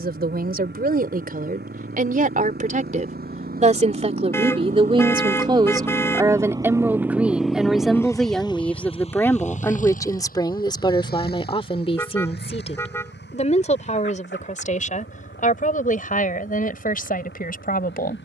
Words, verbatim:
of the wings are brilliantly colored, and yet are protective. Thus, in Thecla ruby, the wings, when closed, are of an emerald green, and resemble the young leaves of the bramble, on which, in spring, this butterfly may often be seen seated. The mental powers of the crustacea are probably higher than at first sight appears probable.